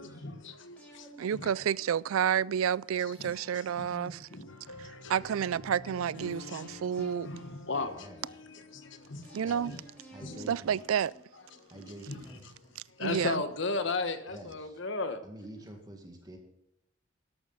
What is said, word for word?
You could fix your car, be out there with your shirt off. I come in the parking lot, give you some food. Wow. You know, stuff like that. I did. That yeah. sounds good. I. That sounds good. Let me eat your pussy stick.